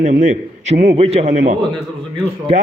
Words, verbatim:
В них. Чому витяга нема? Не зрозуміло, що